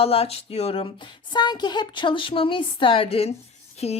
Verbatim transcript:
Bağlaç diyorum. Sanki hep çalışmamı isterdin ki